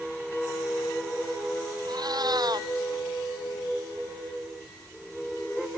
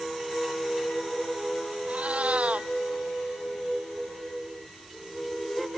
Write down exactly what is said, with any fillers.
(no speech)